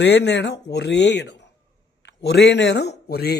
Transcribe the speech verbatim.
ஒரே நேரம் ஒரே இடம், ஒரே நேரம் ஒரே